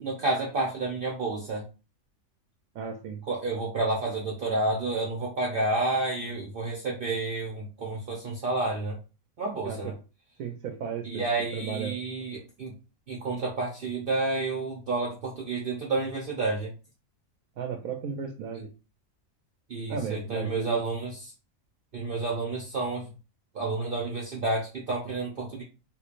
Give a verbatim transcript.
No caso, é parte da minha bolsa. Ah, sim. Co- Eu vou para lá fazer o doutorado, eu não vou pagar e eu vou receber um- como se fosse um salário, né? Uma Ah, bolsa, né? você, sim, você faz, E você, você trabalha. aí, em, em contrapartida, eu dou aula de português dentro da universidade. Ah, na própria universidade. E Ah, isso, mas, então, os mas meus aí. alunos, os meus alunos são alunos da universidade que estão aprendendo português.